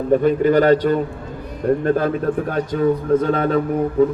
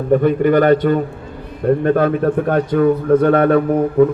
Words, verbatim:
ለፈይ ቅሪበላችሁ በእምነት የሚጠብቃችሁ ለዘላለሙ